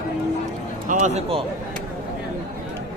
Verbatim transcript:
খাওয়া আছে ক